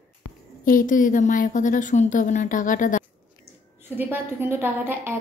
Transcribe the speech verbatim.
এই তো দিদা, মায়ের কথাটা শুনতে হবে না, টাকাটা দাও। সুদীপা, তুই কিন্তু টাকাটা এক